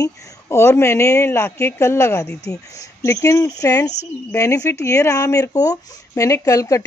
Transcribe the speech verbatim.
और मैंने लाके कल लगा दी थी। लेकिन फ्रेंड्स बेनिफिट ये रहा मेरे को, मैंने कल कटिंग